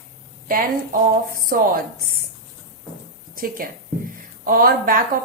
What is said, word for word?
ten of swords, ठीक है, और बैक ऑफ